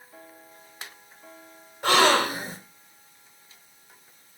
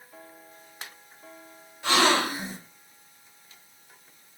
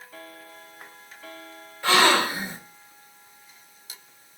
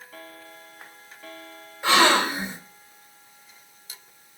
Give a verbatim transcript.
(no speech)